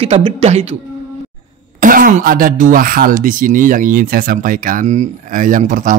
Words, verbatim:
kita bedah itu. Ada dua hal di sini yang ingin saya sampaikan. Yang pertama,